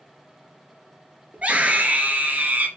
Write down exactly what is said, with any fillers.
(no speech)